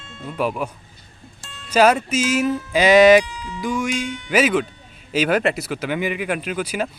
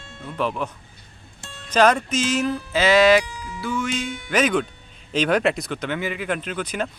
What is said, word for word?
বাবা, চার তিন এক দুই, ভেরি গুড। এইভাবে প্র্যাকটিস করতে হবে। আমি এটাকে কন্টিনিউ করছি না।